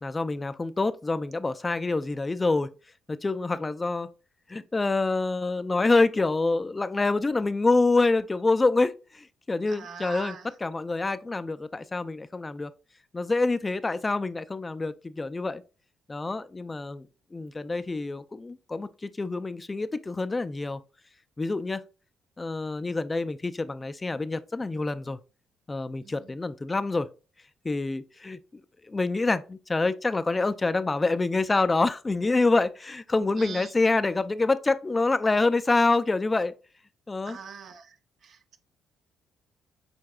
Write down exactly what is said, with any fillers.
Nà do mình làm không tốt, do mình đã bỏ sai cái điều gì đấy rồi. Nói chung hoặc là do, ờ, nói hơi, kiểu, nặng nề một chút nà mình ngu hay là, kiểu, vô dụng ấy. Kiểu như, trời ơi, À. tất cả mọi người ai cũng làm được, ờ, tại sao mình lại không làm được? Nó dễ như thế tại sao mình lại không làm được? Kiểu, kiểu như vậy. Đó, nhưng mà, ừm, gần đây thì, ờ, cũng có một cái chiều hướng mình suy nghĩ tích cực hơn rất là nhiều. Ví dụ nhá, ờ, như gần đây mình thi trượt bằng lái xe ở bên Nhật rất là nhiều lần rồi, ờ, mình trượt đến lần thứ năm rồi. Thì mình nghĩ rằng, trời ơi, chắc là có lẽ ông trời đang bảo vệ mình hay sao đó, mình nghĩ như vậy, không muốn mình lái Ừm. xe để gặp những cái bất trắc nó nặng nề hơn hay sao, kiểu như vậy. Đó. À.